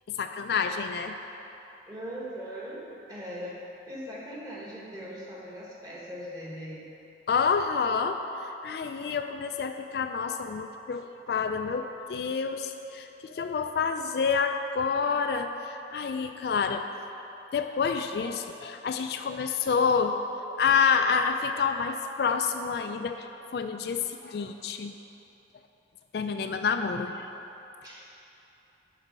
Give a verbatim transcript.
Sacanagem, né? Aham. Aí eu comecei a ficar, nossa, muito preocupada. Meu Deus, o que que eu vou fazer agora? Aí, Clara, depois disso, a gente começou a, a, a ficar mais próximo ainda. Foi no dia seguinte, terminei meu namoro.